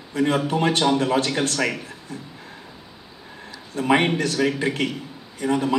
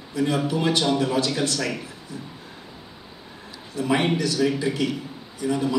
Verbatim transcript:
when you are too much on the logical side. The mind is very tricky. You know, the